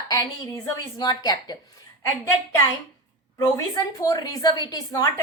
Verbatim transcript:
any reserve is not kept. At that time, provision for reserve, it is not